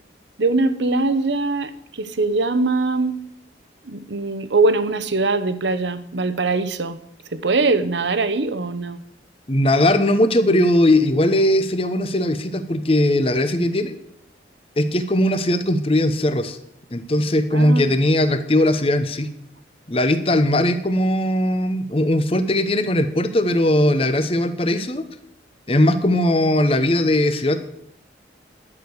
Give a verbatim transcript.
de una playa que se llama, o bueno, una ciudad de playa, Valparaíso. ¿Se puede nadar ahí o no? Nadar no mucho, pero igual es- sería bueno hacer las visitas porque la gracia que tiene es que es como una ciudad construida en cerros. Entonces como que Ah, tenía atractivo la ciudad en sí. La vista al mar es como un, un fuerte que tiene con el puerto, pero la gracia de Valparaíso es más como la vida de ciudad.